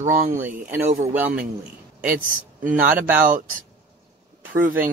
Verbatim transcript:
strongly and overwhelmingly. It's not about proving